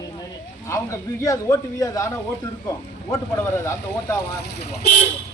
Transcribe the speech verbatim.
அவங்க வியாது ஓட்டு வியாது, ஆனால் ஓட்டு இருக்கும், ஓட்டு போட வராது, அந்த ஓட்டை அவன் அமைச்சிடுவான்.